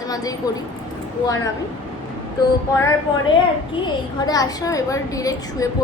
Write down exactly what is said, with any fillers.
মাঝেই করি ও আর আমি। তো করার পরে আর কি এই ঘরে আসলাম, এবার ডিরেক্ট শুয়ে